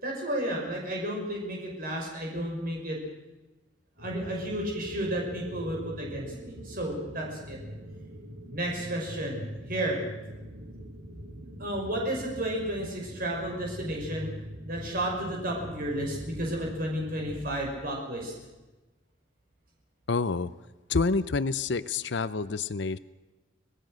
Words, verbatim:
That's why uh, like I don't make it last. I don't make it a, a huge issue that people will put against me. So that's it. Next question here. Uh, what is a twenty twenty-six travel destination that shot to the top of your list because of a twenty twenty-five plot twist? Oh, twenty twenty-six travel destination.